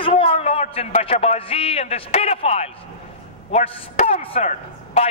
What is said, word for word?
These warlords and Bashabazi and these pedophiles were sponsored by